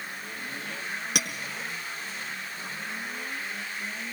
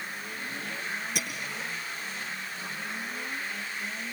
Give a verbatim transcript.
(no speech)